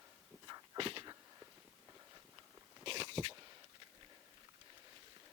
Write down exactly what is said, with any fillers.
(no speech)